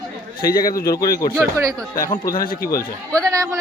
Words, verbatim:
সেই জায়গায় তো জোর করেই করছে। জোর করেই করছে। এখন প্রধান এসে কি বলছে? প্রধান এখন